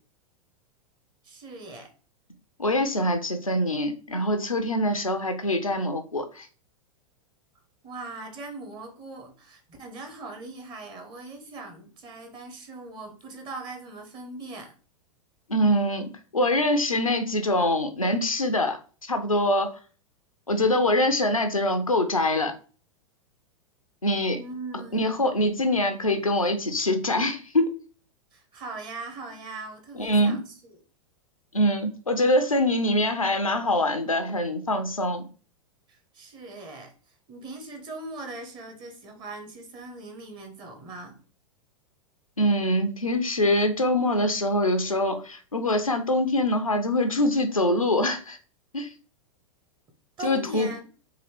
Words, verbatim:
是耶。我也喜欢吃森林，然后秋天的时候还可以摘蘑菇。哇，摘蘑菇感觉好厉害呀！我也想摘，但是我不知道该怎么分辨。嗯，我认识那几种能吃的，差不多，我觉得我认识的那几种够摘了。你你嗯，后你今年可以跟我一起去摘。好呀，好呀，我特别想嗯去。嗯，我觉得森林里面还蛮好玩的，很放松。是耶，你平时周末的时候就喜欢去森林里面走吗？嗯，平时周末的时候，有时候如果像冬天的话，就会出去走路，就是徒，冬天。